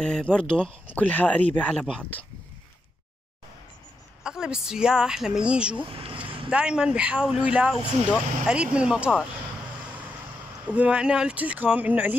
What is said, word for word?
برضو كلها قريبة على بعض. أغلب السياح لما ييجوا دائما بيحاولوا يلاقوا فندق قريب من المطار، وبما أنه قلت لكم إنه